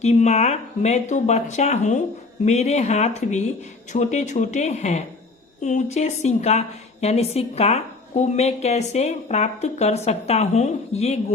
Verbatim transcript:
कि माँ मैं तो बच्चा हूँ, मेरे हाथ भी छोटे छोटे हैं। ऊंचे सिक्का यानी सिक्का को मैं कैसे प्राप्त कर सकता हूँ? ये